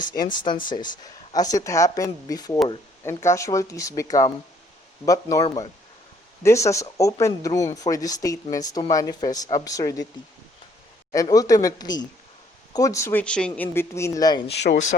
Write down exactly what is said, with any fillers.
instances as it happened before, and casualties become but normal. This has opened room for these statements to manifest absurdity. And ultimately, code switching in between lines shows